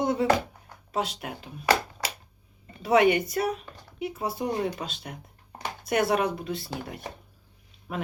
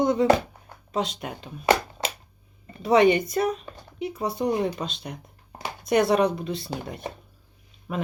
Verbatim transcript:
квасолевим паштетом. Два яйця і квасолевий паштет. Це я зараз буду снідати.